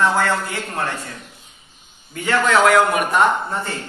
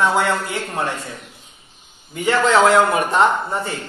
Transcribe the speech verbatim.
અવયવ એક મળે છે, બીજા કોઈ અવયવ મળતા નથી.